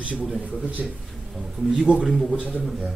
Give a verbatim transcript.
구십오 도니까 그치? 어, 그럼 이거 그림 보고 찾으면 돼.